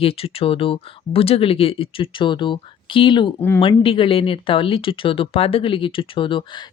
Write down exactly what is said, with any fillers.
ಚುಚ್ಚೋದು, ಭುಜಗಳಿಗೆ ಚುಚ್ಚೋದು, ಕೀಲು ಮಂಡಿಗಳೇನಿರ್ತಾವೆ ಅಲ್ಲಿ ಚುಚ್ಚೋದು, ಪಾದಗಳಿಗೆ ಚುಚ್ಚೋದು